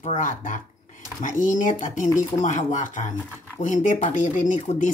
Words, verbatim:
product. Mainit at hindi ko mahawakan. Kung hindi, paririnig ko din